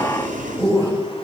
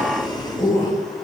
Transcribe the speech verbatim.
Uah.